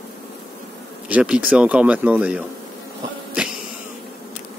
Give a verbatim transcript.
J'applique ça encore maintenant d'ailleurs.